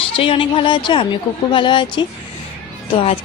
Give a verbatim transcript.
নিশ্চয়ই অনেক ভালো আছো, আমিও খুব খুব ভালো আছি। তো আজকে